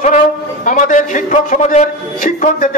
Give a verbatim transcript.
আমাদের শিক্ষক সমাজের শিক্ষকদের